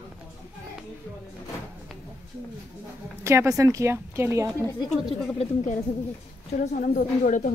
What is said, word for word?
क्या पसंद किया, क्या लिया आपने? कपड़े तुम कह रहे थे, चलो सोनम दो तीन जोड़े तो